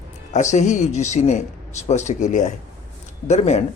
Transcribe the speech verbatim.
असेही यू जी सीने स्पष्ट केले आहे. दरम्यान